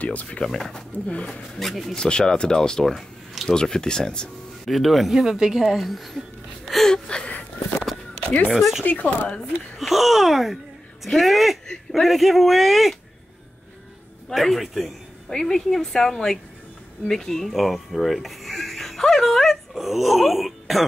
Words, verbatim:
deals if you come here. Mm-hmm. So shout out to Dollar Store. Those are fifty cents. What are you doing? You have a big head. You're Swifty Claus. Hi! Today, we're going to give away why everything. You, why are you making him sound like Mickey? Oh, you're right. Hi, guys! Hello!